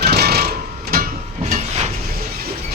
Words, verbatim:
(no speech)